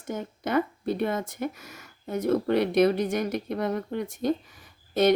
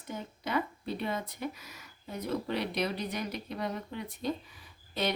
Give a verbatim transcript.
extra একটা video আছে এই যে উপরে ঢেউ ডিজাইনটা কিভাবে করেছি এর